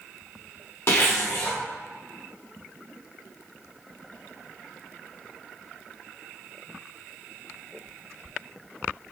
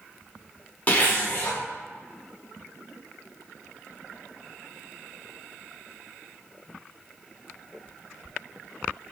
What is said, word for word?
(no speech)